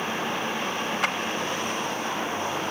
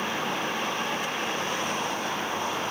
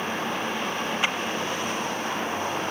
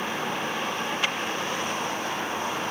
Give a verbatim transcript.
(no speech)